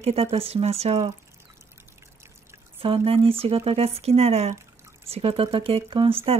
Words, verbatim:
けたとしましょう。そんなに仕事が好きなら、仕事と結婚した